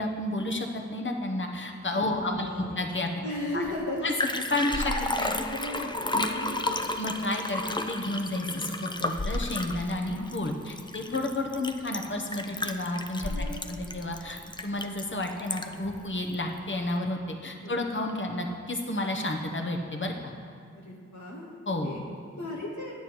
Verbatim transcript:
आपण बोलू शकत नाही ना त्यांना, का "ओ आम्हाला भूक लागली आता असं सांगितलं मग काय करते ते घेऊन जायचं सुकं खोबरं, शेंगदाणा आणि गूळ. ते थोडं-थोडं तुम्ही खा ना, पर्समध्ये ठेवा, तुमच्या पॅकेटमध्ये ठेवा. तुम्हाला जसं वाटते ना, आता भूक येईल लागते, अनावर होते, थोडं खाऊन घ्या. नक्कीच तुम्हाला शांतता भेटते बरं का. अरे वाह! हे हो. भारीच आहे.